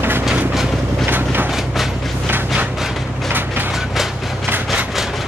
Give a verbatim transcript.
(no speech)